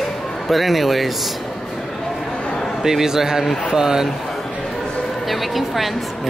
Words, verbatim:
But anyways, babies are having fun. They're making friends.